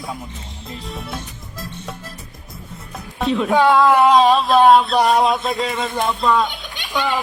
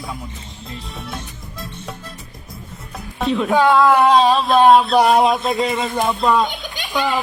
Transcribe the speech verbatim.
Kamot mo na date kami. Yun. Ah, ba, ba, wasagay na sapa.